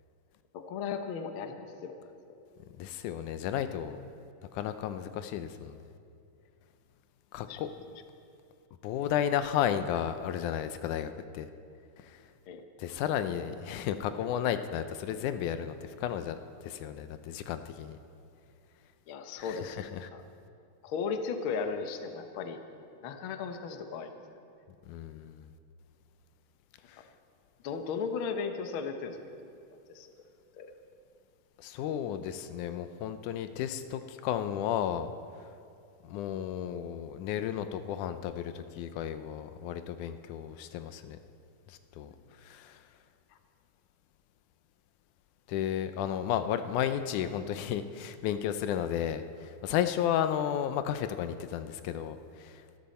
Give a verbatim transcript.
そこの大学もやりますよ。ですよね。じゃないとなかなか難しいですもんね。過去確かに確か膨大な範囲があるじゃないですか、大学って。に。えでさらに過去問ないってなると、それ全部やるのって不可能じゃですよね、だって時間的に。いや、そうですよね。なんか効率よくやるにしても、やっぱり、なかなか難しいところありますよね。うん。なんか、ど、どのぐらい勉強されてるんですか、テストって。そうですね、もう本当にテスト期間はもう寝るのとご飯食べるとき以外は割と勉強してますね、ずっと。であのまあ割毎日本当に勉強するので、最初はあの、まあ、カフェとかに行ってたんですけど、